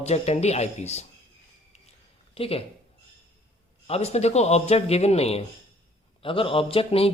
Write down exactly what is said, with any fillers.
Object and the eyepiece. ठीक है, अब इसमें देखो ऑब्जेक्ट गिवन नहीं है, अगर ऑब्जेक्ट नहीं